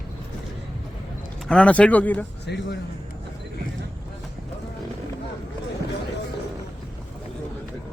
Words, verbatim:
ಅಣ್ಣ ಸೈಡ್ಗೆ ಹೋಗಿದ್ದು ಸೈಡ್ಗೆ ಹೋಗಿ